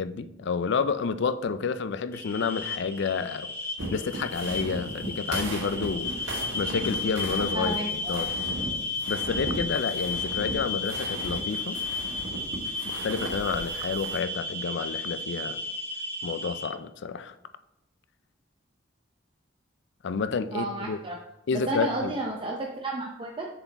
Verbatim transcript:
دي، او اللي هو ببقى متوتر وكده، فما بحبش ان انا اعمل حاجه او الناس تضحك عليا. فدي كانت عندي برضو مشاكل فيها من وانا صغير. آه. بس غير كده لا، يعني ذكرياتي مع المدرسه كانت لطيفه، مختلفه تماما عن الحياه الواقعيه بتاعت الجامعه اللي احنا فيها. موضوع صعب بصراحه. عامه ايه اه معاك بصراحة، ايه بس انا ذكريات. قصدي لما سألتك تلعب مع اخواتك